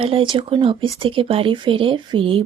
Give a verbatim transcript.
বেলায় যখন অফিস থেকে বাড়ি ফেরে ফিরেই